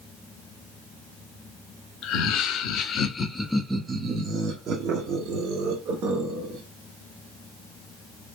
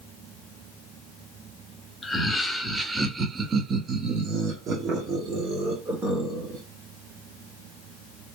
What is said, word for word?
(no speech)